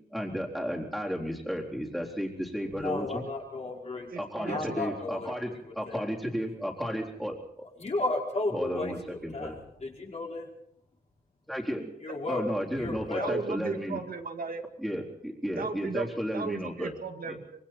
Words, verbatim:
and uh, and Adam is earthly. Is that safe to say, Brother No, I'm O J? not going very far. According I'm to the not going according there with according that. to the according hold, You are a total hold on one waste of second, brother. time. Did you know that? Thank you. You're Oh no, I welcome. didn't You're know, but That thanks was for not letting his me know. problem, and I, Yeah, yeah, that, yeah. we Thanks don't, for letting that me was know, not his brother. Yeah. problem.